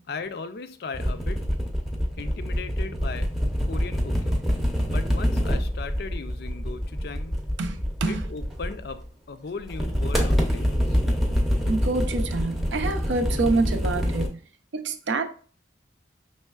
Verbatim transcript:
I had always tried a bit intimidated by Korean cooking, but once I started using gochujang, it opened up a whole new world of flavors. Gochujang. I have heard so much about it. It's that